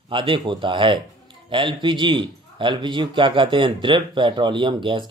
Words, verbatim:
अधिक होता है। एलपीजी एलपीजी क्या कहते हैं? द्रव पेट्रोलियम गैस